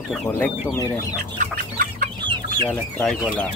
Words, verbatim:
Te colecto, miren, ya les traigo la